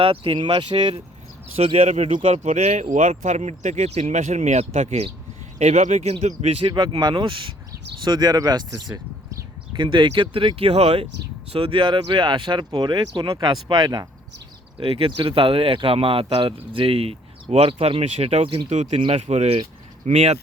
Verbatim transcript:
তিন মাসের সৌদি আরবে ঢোকার পরে ওয়ার্ক পারমিট থেকে তিন মাসের মেয়াদ থাকে। এইভাবে কিন্তু বেশিরভাগ মানুষ সৌদি আরবে আসতেছে। কিন্তু এই ক্ষেত্রে কি হয়, সৌদি আরবে আসার পরে কোনো কাজ পায় না। এই ক্ষেত্রে তাদের একামা, তার যেই ওয়ার্ক পারমিট সেটাও কিন্তু তিন মাস পরে মেয়াদ